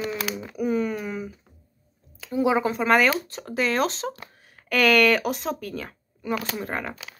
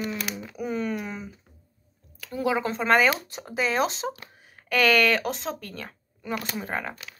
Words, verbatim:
un, un gorro con forma de, ocho, de oso, eh, oso piña, una cosa muy rara.